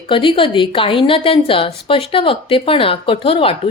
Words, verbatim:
कधी कधी काहींना त्यांचा स्पष्ट वक्तेपणा कठोर वाटू